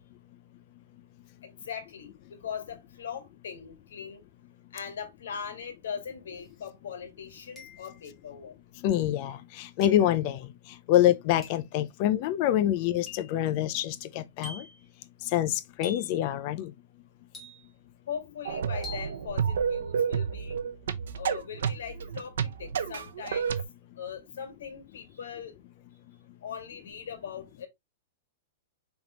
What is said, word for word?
Exactly, because the clock tinkling and the planet doesn't wait for politicians or paperwork. Yeah, maybe one day we'll look back and think, remember when we used to burn this just to get power? Sounds crazy already. Hopefully by then fossil fuels will be uh, will be like floppy disks. Sometimes uh, something people only read about